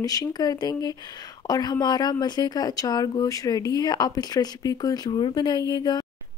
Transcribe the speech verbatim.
Garnishing कर देंगे और हमारा मज़े का अचार गोश्त रेडी है। आप इस रेसिपी को ज़रूर बनाइएगा।